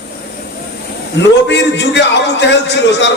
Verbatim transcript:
নবীর যুগে আবু জাহেল ছিল, তার